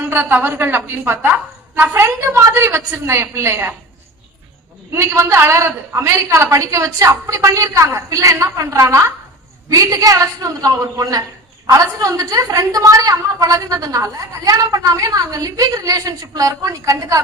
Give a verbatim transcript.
பண்ற தவறுகள் அப்படின்னு பார்த்தா, நான் ஃப்ரெண்டு மாதிரி வச்சிருந்தேன் என் பிள்ளைய, இன்னைக்கு வந்து அலறது. அமெரிக்கால படிக்க வச்சு அப்படி பண்ணிருக்காங்க. பிள்ளை என்ன பண்றானா, வீட்டுக்கே அழைச்சிட்டு வந்துட்டான் ஒரு பொண்ணை. அழைச்சிட்டு வந்துட்டு ஃப்ரெண்டு மாதிரி அம்மா பழகுனதுனால கல்யாணம் பண்ணாமே நாங்க லிவிங் ரிலேஷன்ஷிப்ல இருக்கோம், நீ கண்டுக்காத